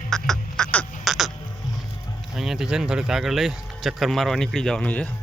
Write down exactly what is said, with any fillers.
અહીંયાથી છે ને થોડીક આગળ લઈ ચક્કર મારવા નીકળી જવાનું છે.